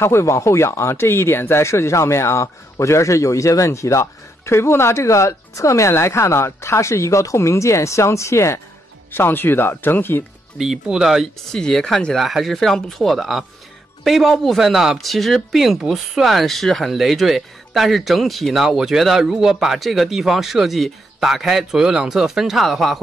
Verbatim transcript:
它会往后仰啊，这一点在设计上面啊，我觉得是有一些问题的。腿部呢，这个侧面来看呢，它是一个透明件镶嵌上去的，整体里部的细节看起来还是非常不错的啊。背包部分呢，其实并不算是很累赘，但是整体呢，我觉得如果把这个地方设计打开，左右两侧分叉的话，